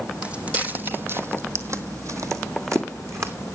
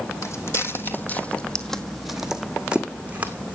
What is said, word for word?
(no speech)